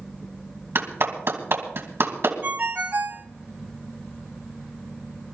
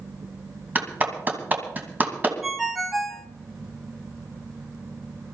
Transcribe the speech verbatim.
(no speech)